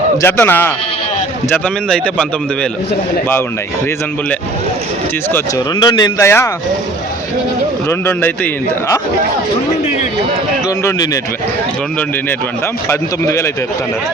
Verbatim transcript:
జతనా? జత మీద అయితే పంతొమ్మిది వేలు బాగున్నాయి, రీజనబుల్లే, తీసుకోవచ్చు. రెండు రెండు ఇంతయా? రెండు రెండు అయితే ఇంత రెండు రెండు ఇనేటివే రెండు రెండు ఇనేటివంట పంతొమ్మిది వేలు అయితే చెప్తున్నారు.